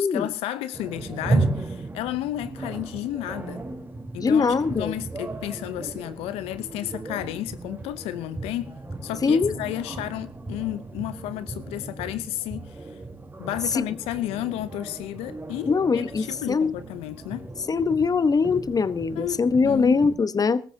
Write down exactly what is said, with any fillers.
que ela sabe a sua identidade, ela não é carente de nada. Então, de acho que os homens, pensando assim agora, né, eles têm essa carência, como todo ser humano tem, só que Sim. esses aí acharam um, uma forma de suprir essa carência se basicamente se, se aliando a uma torcida e não, tendo esse tipo sendo, de comportamento, né? Sendo violento, minha amiga, hum. sendo violentos, né?